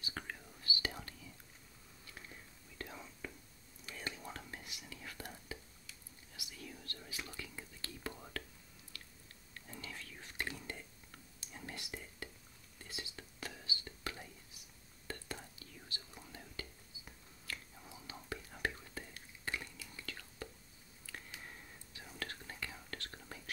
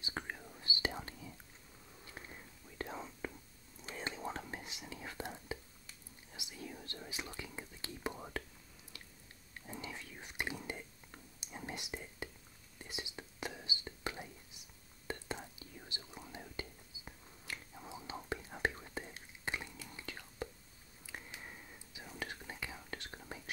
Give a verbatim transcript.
these grooves down here. We don't really want to miss any of that as the user is looking at the keyboard. And if you've cleaned it and missed it, this is the first place that that user will notice and will not be happy with their cleaning job. So I'm just going to count, just going to make